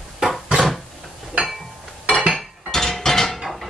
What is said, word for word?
(no speech)